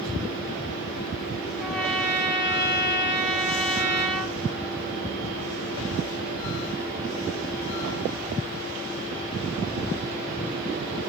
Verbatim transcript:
(no speech)